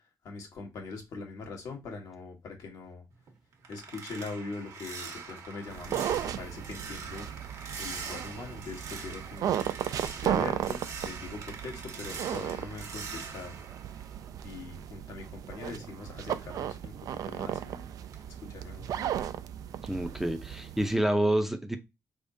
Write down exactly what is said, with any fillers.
a mis compañeros por la misma razón, para, no, para que no escuche el audio de lo que de pronto me llamaba. Me parece que entiendo el lenguaje humano, entonces prefiero que no les digo por texto, pero no me han contestado. Y junto a mi compañera decidimos acercarnos un poco más, escucharme un poco más. Ok, y si la voz